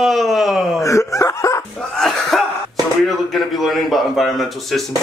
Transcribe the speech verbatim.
So we are going to be learning about environmental systems.